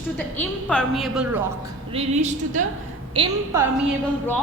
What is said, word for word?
to the impermeable rock. We reach to the impermeable rock.